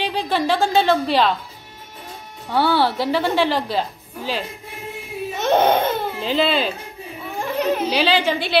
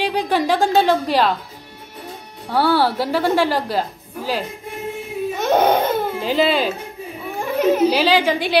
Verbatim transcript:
भाई गंदा गंदा लग गया। हाँ गंदा गंदा लग गया। ले ले ले ले ले जल्दी ले।